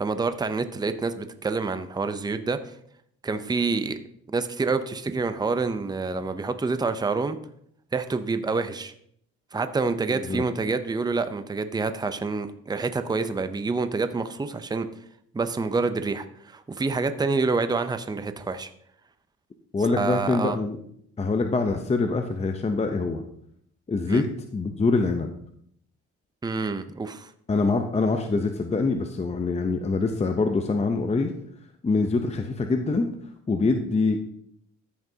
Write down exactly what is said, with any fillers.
لما دورت على النت لقيت ناس بتتكلم عن حوار الزيوت ده. كان في ناس كتير قوي بتشتكي من حوار ان لما بيحطوا زيت على شعرهم ريحته بيبقى وحش. فحتى منتجات في مم. منتجات بيقولوا لا، المنتجات دي هاتها عشان ريحتها كويسة بقى، بيجيبوا منتجات مخصوص عشان بس مجرد الريحة. وفي حاجات تانية يقولوا بعيدوا عنها عشان ريحتها وحشة. ف واقول لك بقى فين بقى. هقول لك بقى على السر بقى في الهيشان بقى ايه هو. مم. الزيت بذور العنب. مم. اوف. انا ما انا ما اعرفش ده زيت صدقني، بس هو يعني يعني انا لسه برضه سامع عنه قريب. من الزيوت الخفيفه جدا، وبيدي